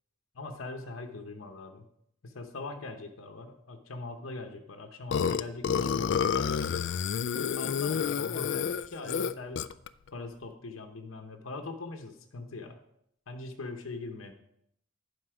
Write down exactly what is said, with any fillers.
Ama servise herkes uyumaz abi. Mesela sabah gelecekler var. Akşam altıda gelecek var. Akşam altıda gelecekler var. Kalkamıyor. Orada iki aylık servis parası toplayacağım bilmem ne. Para toplamışız sıkıntı ya. Bence hiç böyle bir şeye girmeyin.